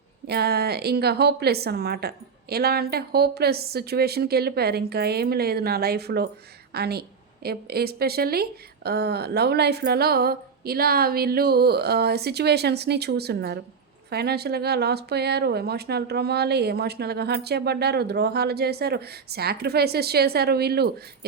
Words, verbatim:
ఇంకా హోప్లెస్ అనమాట. ఎలా అంటే హోప్లెస్ సిచ్యువేషన్కి వెళ్ళిపోయారు, ఇంకా ఏమీ లేదు నా లైఫ్లో అని. ఎస్పెషల్లీ లవ్ లైఫ్లలో ఇలా వీళ్ళు సిచ్యువేషన్స్ని చూస్తున్నారు. ఫైనాన్షియల్గా లాస్ పోయారు, ఎమోషనల్ ట్రామాలు, ఎమోషనల్గా హర్ట్ చేయబడ్డారు, ద్రోహాలు చేశారు, సాక్రిఫైసెస్ చేశారు వీళ్ళు.